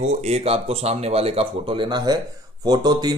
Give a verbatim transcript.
वो एक आपको सामने वाले का फोटो लेना है। फोटो तीन